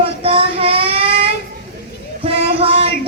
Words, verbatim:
होता है